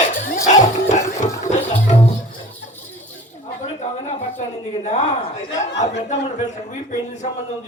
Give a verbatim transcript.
అప్పుడు గమన పట్టాలి కదా ఆ పెద్దమ్మని పెద్ద పెళ్లి సంబంధం